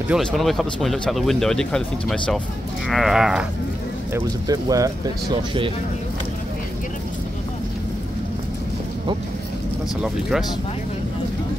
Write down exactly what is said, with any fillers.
To be honest, when I woke up this morning and looked out the window, I did kind of think to myself, ah, it was a bit wet, a bit sloshy. Oh, that's a lovely dress.